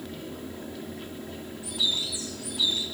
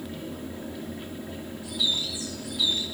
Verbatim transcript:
(no speech)